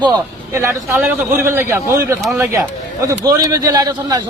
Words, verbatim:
এই লাইট কার লাগে গরিবের লাগিয়া গরিবের ধান লাগিয়া ওই তো গরিবের যে লাইট আছে না